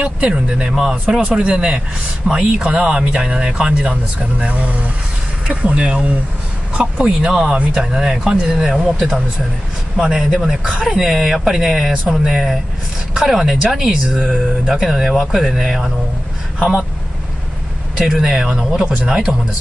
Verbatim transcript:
やってるんでね、まあそれはそれでね、まあいいかなみたいなね感じなんですけどね、うん、結構ね、うん、かっこいいなみたいなね感じでね思ってたんですよね。まあね、でもね彼ねやっぱりねそのね彼はねジャニーズだけのね枠でねあのハマってるねあの男じゃないと思うんです。